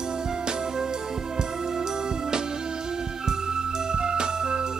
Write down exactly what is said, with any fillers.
(no speech)